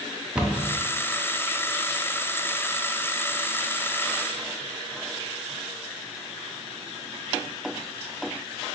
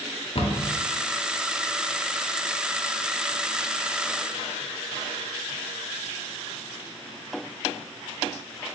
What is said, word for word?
(no speech)